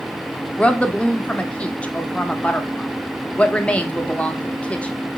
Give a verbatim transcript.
Rub the bloom from a peach or from a butterfly. What remains will belong to the kitchen.